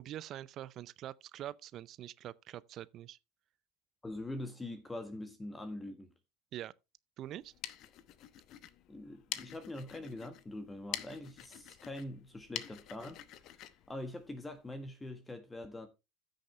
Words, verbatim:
Probier's einfach, wenn's klappt, klappt's, wenn's nicht klappt, klappt's halt nicht. Also du würdest die quasi ein bisschen anlügen? Ja. Du nicht? Ich habe mir noch keine Gedanken drüber gemacht. Eigentlich ist es kein so schlechter Plan. Aber ich habe dir gesagt, meine Schwierigkeit wäre dann